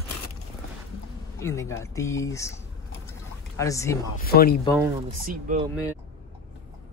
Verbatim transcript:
And they got these. I just hit my funny bone on the seatbelt, man.